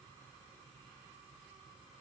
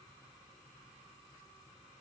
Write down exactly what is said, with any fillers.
(no speech)